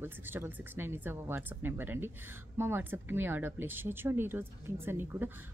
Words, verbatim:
Six double six nine is our WhatsApp number అండి. మా వాట్సాప్కి మీ ఆర్డర్ ప్లేస్ చేయొచ్చు అండి. ఈరోజు బుకింగ్స్ అన్నీ కూడా